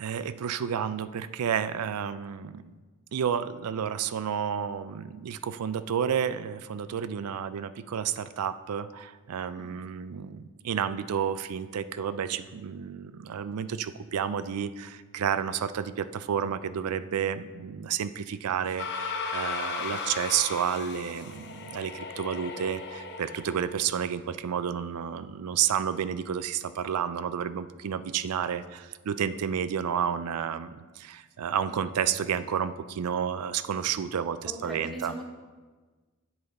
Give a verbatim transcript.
ehm, e prosciugando perché, ehm, io allora sono, mhmm, il cofondatore e fondatore di una di una piccola startup, ehm, in ambito fintech. Vabbè ci mhmm, al momento ci occupiamo di creare una sorta di piattaforma che dovrebbe, mhmm, semplificare, ehm, l'accesso alle mhmm, alle criptovalute per tutte quelle persone che in qualche modo non non sanno bene di cosa si sta parlando, no, dovrebbe un pochino avvicinare l'utente medio, no, a un ehm, a un contesto che è ancora un pochino, ehm, sconosciuto e a volte Okay, quindi spaventa. insomma